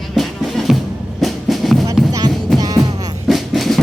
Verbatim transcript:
(no speech)